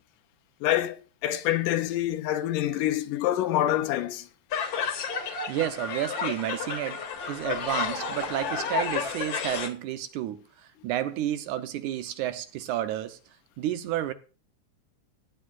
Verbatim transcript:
Life expectancy has been increased because of modern science. Yes, obviously, medicine ad- is advanced, but lifestyle diseases have increased too. Diabetes, obesity, stress disorders. These were